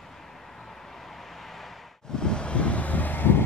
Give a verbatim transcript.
(no speech)